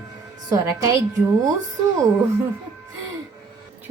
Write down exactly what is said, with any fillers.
సొరకాయ జ్యూసు.